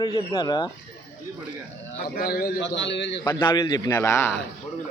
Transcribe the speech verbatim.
చెప్పినారా? పద్నాలుగు వేలు చెప్పినారా?